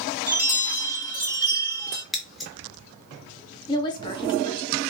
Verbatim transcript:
No whisper.